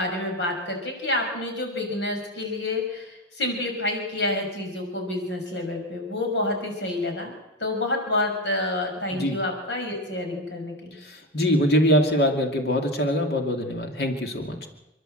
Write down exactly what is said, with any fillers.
बारे में बात करके कि आपने जो बिगिनर्स के लिए सिंपलीफाई किया है चीज़ों को बिजनेस लेवल पे, वो बहुत ही सही लगा। तो बहुत बहुत थैंक जी। यू आपका ये शेयरिंग करने के लिए। जी, मुझे भी आपसे बात करके बहुत अच्छा लगा। बहुत-बहुत धन्यवाद। Thank you so much.